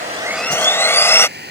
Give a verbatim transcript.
(no speech)